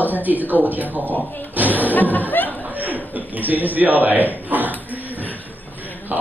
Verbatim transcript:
号称自己是购物天后哦。你今天是要来？